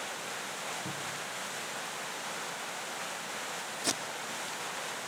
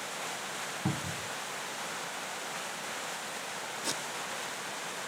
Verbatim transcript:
(no speech)